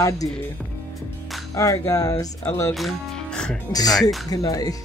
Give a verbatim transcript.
I did. All right, guys. I love you. Good night. Good night.